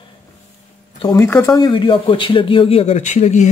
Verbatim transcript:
तो उम्मीद करता हूँ ये वीडियो आपको अच्छी लगी होगी। अगर अच्छी लगी है